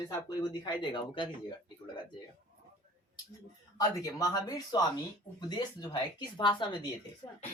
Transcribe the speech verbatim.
जैसे आपको एगो दिखाई देगा वो क्या कीजिएगा, टिक लगा दीजिएगा। अब देखिए महावीर स्वामी उपदेश जो है किस भाषा में दिए थे?